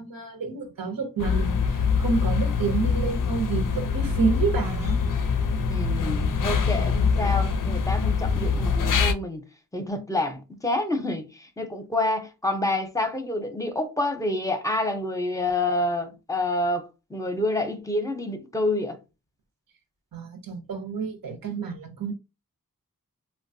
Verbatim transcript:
Mà lĩnh vực giáo dục mà không có bước tiến đi lên không thì kiểu đi phí với bà. Ừm, thôi kệ không sao, người ta không trọng dụng mình thôi mình thì thật làm cũng chán rồi, nên cũng qua. Còn bà sao cái dự định đi Úc á, thì ai là người ờ, ờ, người đưa ra ý kiến nó đi định cư vậy? Ờ, chồng tôi tại căn bản là công